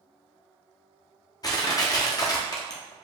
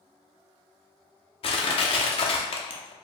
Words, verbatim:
(no speech)